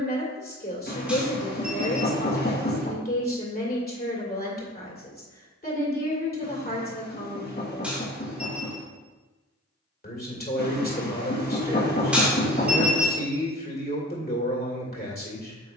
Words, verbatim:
medical skills, she visited the various hospitals and engaged in many charitable enterprises that endeared her to the hearts of the common people. Until I reached the bottom of the stairs. I could perceive, through the open door along the passage,